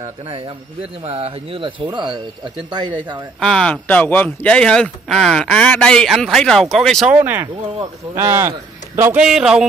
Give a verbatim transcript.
Cái này em không biết nhưng mà hình như là số nó ở ở trên tay đây sao ấy. À trời Quân giấy hả? À à đây anh thấy rồi có cái số nè. Đúng rồi, đúng rồi, cái số à, rồi cái rồi